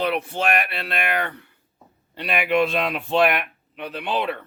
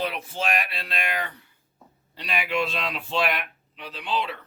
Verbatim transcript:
little flat in there, and that goes on the flat of the motor.